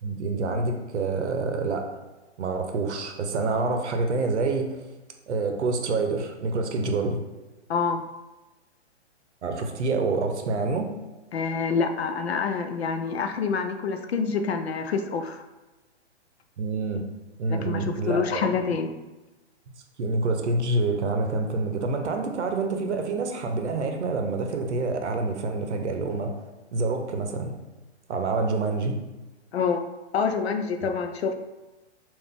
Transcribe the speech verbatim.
انت انت عندك آه، لا ما اعرفوش، بس انا اعرف حاجه تانية زي كوست رايدر، نيكولاس كيدج برضه. اه. شفتيه او او تسمعي عنه؟ آه، لا انا أنا يعني اخري مع نيكولاس كيدج كان فيس اوف، امم لكن ما امم شفتلوش لا، حاجة تاني. نيكولاس كيدج كان عامل كام فيلم كده. طب ما انت عندك، عارف انت في بقى في ناس حبيناها احنا لما دخلت هي عالم الفن فجأة، اللي هم ذا روك مثلا، عم عمل جومانجي. اه اه، جومانجي طبعا شفت.